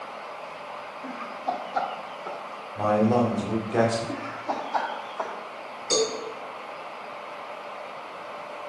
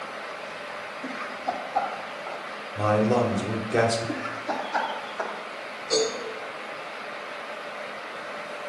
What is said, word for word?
My lungs were gasping.